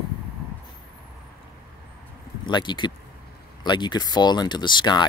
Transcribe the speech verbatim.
like you could like you could fall into the sky.